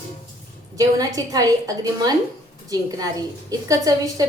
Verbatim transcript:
जेवणाची थाळी अगदी मन जिंकणारी. इतकं चविष्ट